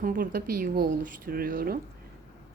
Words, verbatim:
Burada bir yuva oluşturuyorum.